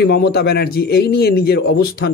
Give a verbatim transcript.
মমতা ব্যানার্জি এই নিয়ে নিজের অবস্থান